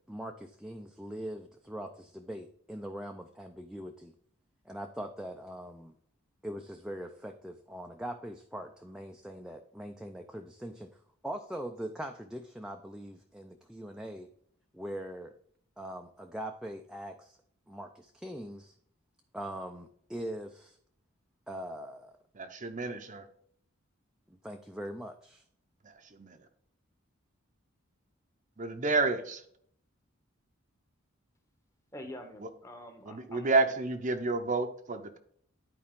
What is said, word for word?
Marcus Gings lived throughout this debate in the realm of ambiguity. And I thought that um, it was just very effective on Agape's part to maintain that, maintain that clear distinction. Also, the contradiction, I believe, in the Q and A where um, Agape asks Marcus Kings um, if... Uh, That's your minute, sir. Thank you very much. That's your minute. Brother Darius. Hey, yeah, man. We'll, um, we'll, be, we'll be asking you give your vote for the